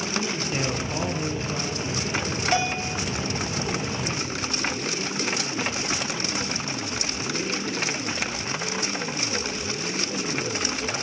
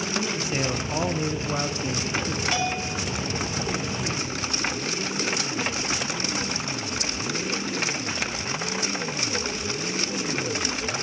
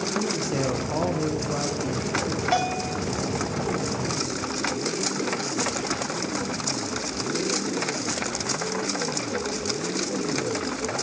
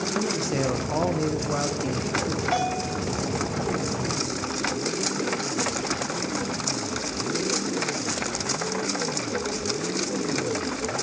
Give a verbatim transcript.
Exhale all the way to cloud two.